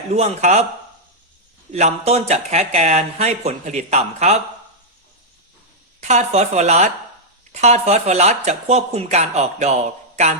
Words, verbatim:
ร่วงครับลำต้นจะแคะแกนให้ผลผลิตต่ำครับธาตุฟอสฟอรัสธาตุฟอสฟอรัสจะควบคุมการออกดอกการ